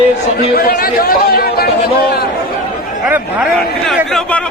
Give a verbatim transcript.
सभी उपस्थित भाइयों और बहनों, अरे भारत